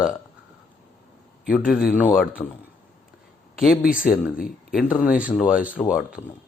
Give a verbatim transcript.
యూటిలిటీలను వాడుతున్నాం. కేబీసీ అనేది ఇంటర్నేషనల్ వాయిస్లో వాడుతున్నాం.